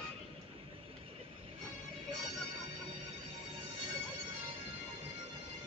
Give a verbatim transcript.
(no speech)